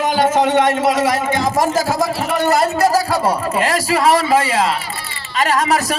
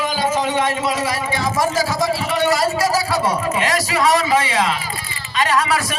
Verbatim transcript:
वाला सड़ुआइल बड़ुआइल के अपन देखब कि सड़ुआइल के देखब ए सुहावन भैया अरे हमर